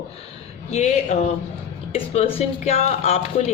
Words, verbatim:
ये इस पर्सन का आपको